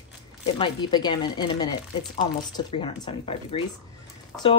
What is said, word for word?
It might beep again in, in a minute. It's almost to three hundred seventy-five degrees. So